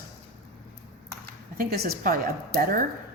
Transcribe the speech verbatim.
I think this is probably a better